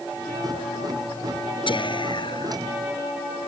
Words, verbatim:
Damn.